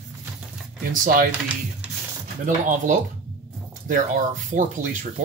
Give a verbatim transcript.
Inside the manila envelope, there are four police reports.